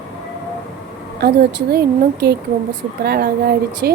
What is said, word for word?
அது வச்சதும் இன்னும் கேக் ரொம்ப சூப்பராக அழகாக ஆயிடுச்சு.